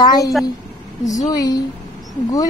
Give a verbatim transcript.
Ai, Zui, Guri.